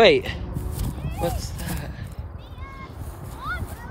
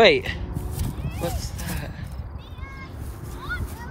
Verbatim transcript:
Wait, what's that?